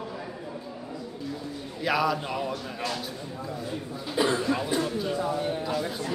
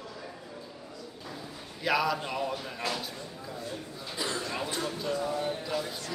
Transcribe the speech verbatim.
Ja, nou, met alles. Ja, alles wat... Uh,